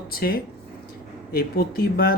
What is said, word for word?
হচ্ছে এই প্রতিবার